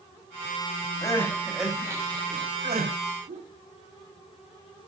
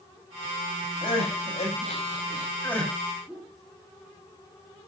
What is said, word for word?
(no speech)